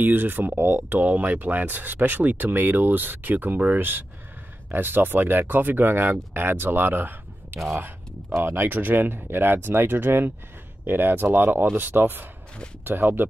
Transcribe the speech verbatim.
use it from all to all my plants, especially tomatoes, cucumbers, and stuff like that. Coffee ground adds a lot of uh, uh, nitrogen. It adds nitrogen. It adds a lot of other stuff to help the